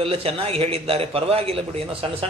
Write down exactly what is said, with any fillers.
ಎಲ್ಲ ಚೆನ್ನಾಗಿ ಹೇಳಿದ್ದಾರೆ, ಪರವಾಗಿಲ್ಲ ಬಿಡಿ, ಏನೋ ಸಣ್ಣ ಸಣ್ಣ